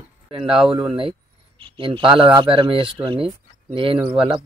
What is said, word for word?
రెండు ఆవులు ఉన్నాయి. నేను పాల వ్యాపారం చేసేటోని. నేను ఇవాళ